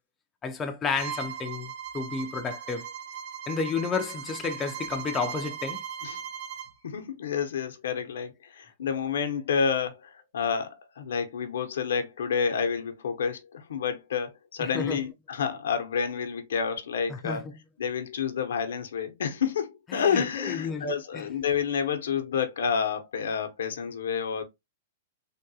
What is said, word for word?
I just want to plan something to be productive, and the universe just like does the complete opposite thing. Yes, yes, correct. Like the moment, uh, uh, like we both say, like today I will be focused, but uh, suddenly our brain will be chaos. Like uh, they will choose the violence way. Yes, they will never choose the uh, pa- uh, patience way or